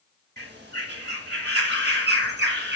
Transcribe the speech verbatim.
(no speech)